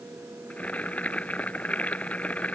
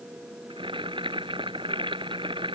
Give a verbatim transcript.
(no speech)